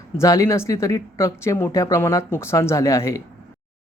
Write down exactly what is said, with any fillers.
झाली नसली तरी ट्रकचे मोठ्या प्रमाणात नुकसान झाले आहे.